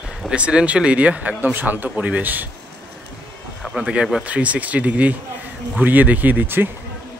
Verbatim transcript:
Residential area, একদম শান্ত পরিবেশ। আপনাদেরকে একবার থ্রি সিক্সটি ডিগ্রি ঘুরিয়ে দেখিয়ে দিচ্ছি।